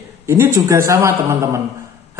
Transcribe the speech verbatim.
Ini juga sama teman-teman.